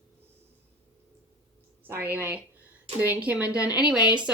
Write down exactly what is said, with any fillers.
Sorry, my doing came undone. Anyway, so